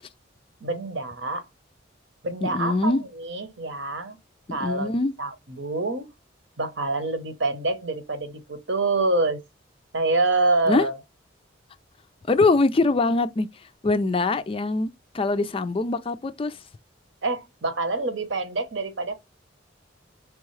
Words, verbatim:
Benda, benda apa Mhm. nih yang kalau Mhm. disambung bakalan lebih pendek daripada diputus? Ayo. Hah? Aduh, mikir banget nih. Benda yang kalau disambung bakal putus. Eh, bakalan lebih pendek daripada